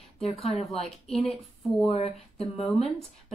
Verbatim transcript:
They're kind of like in it for the moment, but